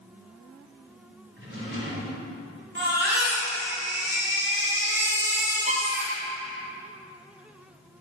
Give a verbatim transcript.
(no speech)